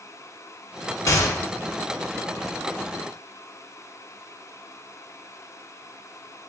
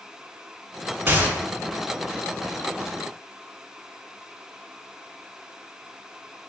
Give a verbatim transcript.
(no speech)